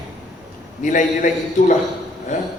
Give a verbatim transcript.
Nilai-nilai itulah eh,